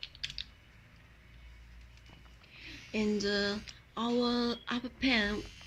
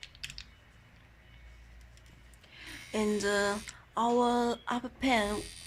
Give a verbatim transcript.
And uh, our upper pen